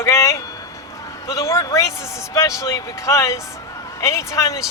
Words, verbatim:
Okay? But the word racist especially because anytime that